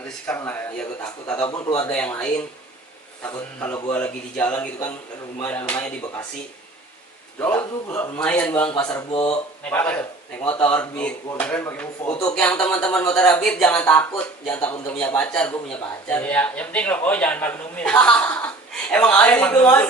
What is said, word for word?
riskan lah ya, gue takut. Ataupun keluarga yang lain takut hmm. kalau gue lagi di jalan gitu kan, rumah namanya di Bekasi jauh juga lumayan bang, Pasar Rebo naik apa tuh? Naik motor Beat. Oh, untuk yang teman-teman motor Beat jangan takut, jangan takut untuk punya pacar, gue punya pacar. Iya, yang penting rokok jangan magnumin. Emang ada sih gue mas.